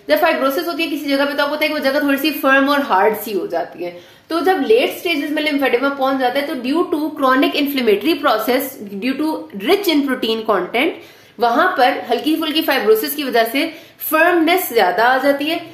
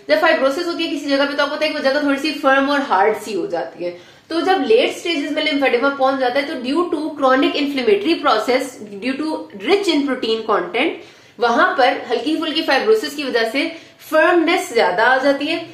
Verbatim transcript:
जब फाइब्रोसिस होती है किसी जगह पे तो आपको पता है कि वो जगह थोड़ी सी फर्म और हार्ड सी हो जाती है। तो जब लेट स्टेजेस में लिम्फेडेमा पहुंच जाता है तो due to chronic inflammatory process, due to rich in protein content, वहां पर हल्की फुल्की फाइब्रोसिस की वजह से फर्मनेस ज्यादा आ जाती है